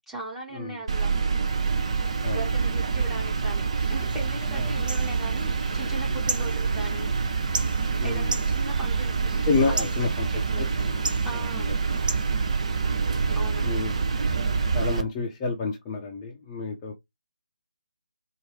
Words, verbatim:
చాలానే హ్మ్. ఉన్నాయసల. ఆ! ఎవరికైనా గిఫ్ట్ ఇవ్వడానికి కానీ, అంటే పెళ్ళిళ్ళకంటే ఇవే ఉన్నాయి కానీ, చిన్న చిన్న పుట్టినరోజులకు కానీ, హ్మ్. ఏదన్నా చిన్న ఫంక్షన్స్ చిన్న అలా చిన్న ఫంక్షన్స్‌కి ఆ! అవునండి. హ్మ్. చాలా మంచి విషయాలు పంచుకున్నారండి. మీతో